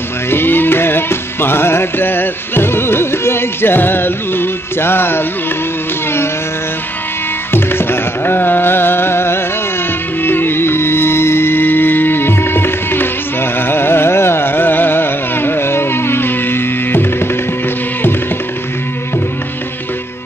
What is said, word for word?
મહિને માટે ચાલુ ચાલુ